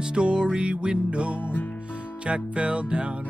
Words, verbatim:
story window. Jack fell down